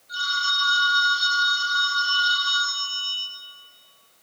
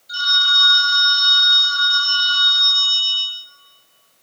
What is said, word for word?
(no speech)